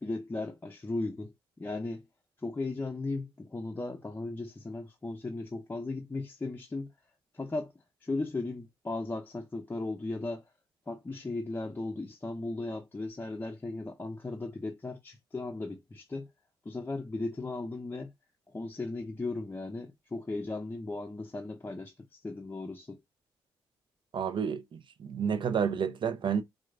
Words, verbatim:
Biletler aşırı uygun. Yani çok heyecanlıyım bu konuda. Daha önce Sezen Aksu konserine çok fazla gitmek istemiştim. Fakat şöyle söyleyeyim, bazı aksaklıklar oldu ya da farklı şehirlerde oldu. İstanbul'da yaptı vesaire derken ya da Ankara'da biletler çıktığı anda bitmişti. Bu sefer biletimi aldım ve konserine gidiyorum yani. Çok heyecanlıyım. Bu anda seninle paylaşmak istedim doğrusu. Abi ne kadar biletler? Ben